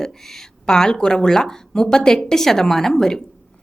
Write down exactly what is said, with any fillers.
പാൽ കുറവുള്ള മുപ്പത്തെട്ട് ശതമാനം വരും.